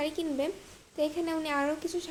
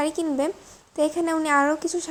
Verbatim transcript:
শাড়ি কিনবে। তো এখানে উনি আরও কিছু